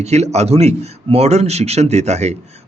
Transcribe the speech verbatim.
देखील आधुनिक मॉडर्न शिक्षण देत आहे।